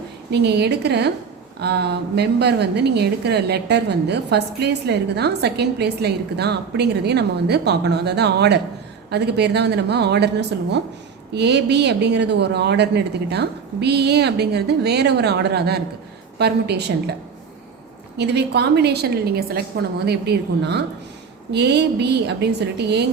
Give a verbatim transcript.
நீங்கள் எடுக்கிற மெம்பர் வந்து நீங்கள் எடுக்கிற லெட்டர் வந்து ஃபஸ்ட் பிளேஸில் இருக்குதா செகண்ட் பிளேஸில் இருக்குதா அப்படிங்கிறதையும் நம்ம வந்து பார்க்கணும். அதாவது ஆர்டர், அதுக்கு பேர் தான் வந்து நம்ம ஆர்டர்னு சொல்லுவோம். ஏபி அப்படிங்கிறது ஒரு ஆர்டர்னு எடுத்துக்கிட்டால் பிஏ அப்படிங்கிறது வேறு ஒரு ஆர்டராக தான் இருக்குது பர்முட்டேஷனில். இதுவே காம்பினேஷனில் நீங்கள் செலக்ட் பண்ணும்போது எப்படி இருக்குன்னா ஏபி அப்படின்னு சொல்லிட்டு ஏ